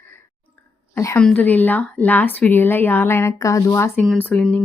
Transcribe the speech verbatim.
அல்ஹம்துலில்லாஹ். லாஸ்ட் வீடியோவில் யாரெல்லாம் எனக்கு துவா செய்யுங்கன்னு சொல்லியிருந்தீங்க